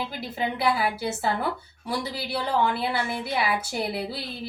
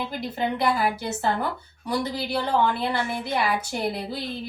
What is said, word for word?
డిఫరెంట్గా యాడ్ చేస్తాను. ముందు వీడియోలో ఆనియన్ అనేది యాడ్ చేయలేదు. ఈ